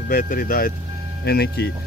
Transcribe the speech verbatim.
battery died and a key.